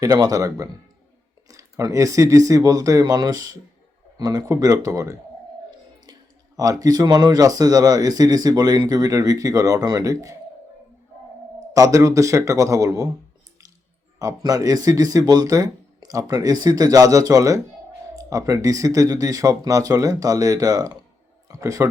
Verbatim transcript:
এটা মাথায় রাখবেন, কারণ এসি ডিসি বলতে মানুষ মানে খুব বিরক্ত করে। আর কিছু মানুষ আছে যারা এসি ডিসি বলে ইনকিউবেটর বিক্রি করে অটোমেটিক, তাদের উদ্দেশ্যে একটা কথা বলবো, আপনার এসি ডিসি বলতে আপনার এসিতে যা যা চলে আপনার ডিসিতে যদি সব না চলে তাহলে এটা আপনি